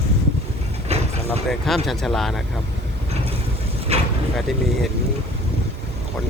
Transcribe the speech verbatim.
สำหรับเดินข้ามชานชาลานะครับก็ที่มีเห็นคน